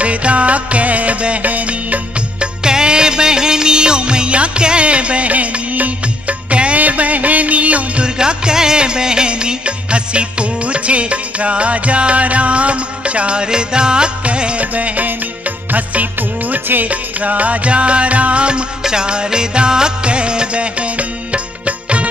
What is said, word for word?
रदा कै बहनी कै बहनी ओ मैया कै बहनी कै बहनी ओ दुर्गा कै बहनी हसी पूछे राजा राम शारदा कै बहनी हसी पूछे राजा राम शारदा कै बहनी।